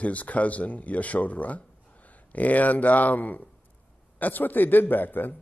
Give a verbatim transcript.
his cousin Yashodhara. And um, that's what they did back then.